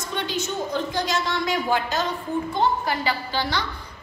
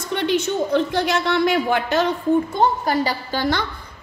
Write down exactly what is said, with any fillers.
Muscular tissue, और उसका क्या काम है, वाटर और फूड को कंडक्ट करना।